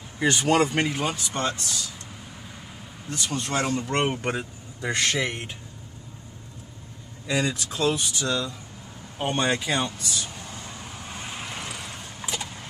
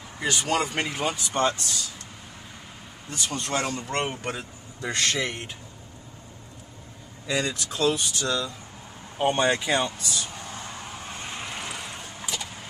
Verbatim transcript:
Here's one of many lunch spots. This one's right on the road, but it, there's shade. And it's close to all my accounts.